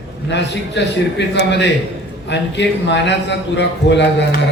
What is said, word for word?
नाशिकच्या शिरपेचामध्ये आणखी एक मानाचा तुरा खोला जाणार